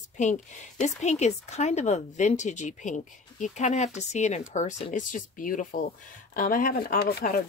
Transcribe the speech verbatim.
pink. This pink is kind of a vintagey pink. You kind of have to see it in person. It's just beautiful. Um, I have an avocado